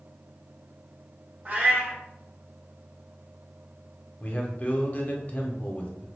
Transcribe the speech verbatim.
We have builded a temple with